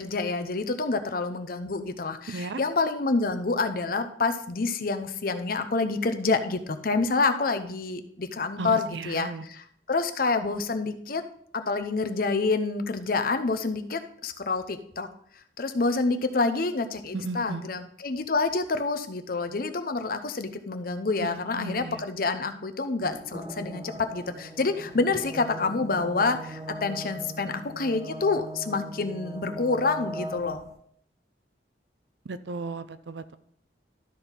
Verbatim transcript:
Kerja ya, jadi itu tuh nggak terlalu mengganggu gitu lah. Iya. Yang paling mengganggu adalah pas di siang-siangnya aku lagi kerja gitu, kayak misalnya aku lagi di Oh, kantor gitu ya, siang. terus kayak bosen dikit atau lagi ngerjain kerjaan, bosen dikit scroll TikTok, terus bosen dikit lagi ngecek Mhm mhm. Instagram, kayak gitu aja terus gitu loh. Jadi itu menurut aku sedikit mengganggu ya, karena Iya akhirnya iya. pekerjaan aku itu nggak selesai dengan cepat gitu. Jadi bener sih kata kamu bahwa attention span aku kayaknya tuh semakin berkurang gitu loh. Betul betul betul.